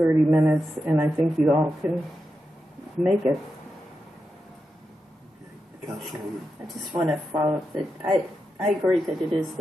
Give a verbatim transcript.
thirty minutes, and I think you all can make it. Councilwoman. I just want to follow up that I, I agree that it is